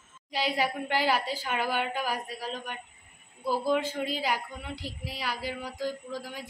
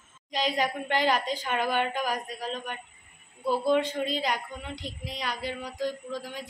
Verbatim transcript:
guys এখন প্রায় রাতে সাড়ে বারোটা বাজতে গেল, বাট গোগোর শরীর এখনও ঠিক নেই, আগের মতোই পুরো দমে